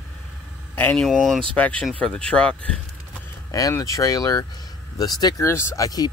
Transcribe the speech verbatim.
annual inspection for the truck and the trailer. The stickers I keep